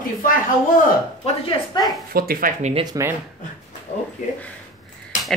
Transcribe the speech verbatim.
forty-five hours. What did you expect? forty-five minutes, man. Okay.